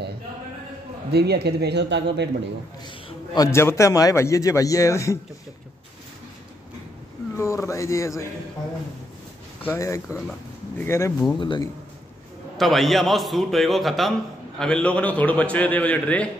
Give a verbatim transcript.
देविया खेत बेच दो ताकि पेट बढ़ेगा। और जब तक हमारे भैया जी भैया है चुप चुप चुप लोर रहे जी ऐसे खाया खाना ये कह रहे भूख लगी। तो भैया हमारा सूट होएगा खत्म। अब इन लोगों ने थोड़े बच्चे दे बजे ड्रे